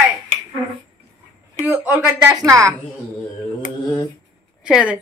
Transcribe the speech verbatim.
তুই ওর কাছে যাস না, ছেড়ে দে।